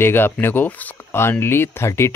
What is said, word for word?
देगा अपने को ओनली थर्टी